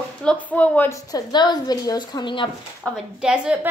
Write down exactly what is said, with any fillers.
Look forward to those videos coming up of a desert